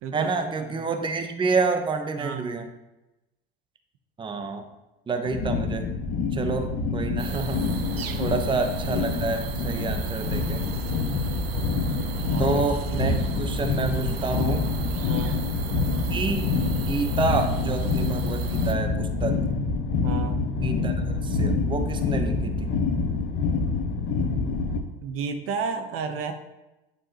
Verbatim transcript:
है बिल्कुल। ना, क्योंकि वो देश भी है और कॉन्टिनेंट भी हाँ। है। हाँ, लगा ही था मुझे। चलो, कोई ना। थोड़ा सा अच्छा लग रहा है सही आंसर देके। तो हाँ। नेक्स्ट क्वेश्चन मैं पूछता हूँ हाँ। कि गीता, जो अपनी भगवत गीता है पुस्तक, हाँ। गीता रहस्य, वो किसने लिखी थी? गीता। अरे